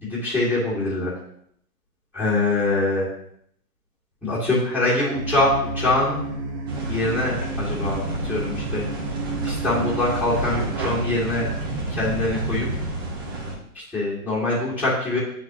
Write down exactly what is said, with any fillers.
Gidip şey de yapabilirler. Ee, atıyorum herhangi bir uçağı, uçağın yerine acaba atıyorum işte İstanbul'dan kalkan bir uçağın yerine kendilerini koyup işte normalde uçak gibi